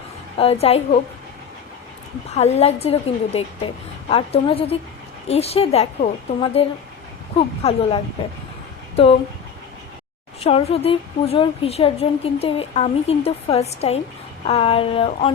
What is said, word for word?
যাই হোক, ভাল লাগছিল কিন্তু দেখতে। আর তোমরা যদি এসে দেখো তোমাদের খুব ভালো লাগবে। তো সরস্বতী পুজোর বিসর্জন কিন্তু আমি কিন্তু ফার্স্ট টাইম, আর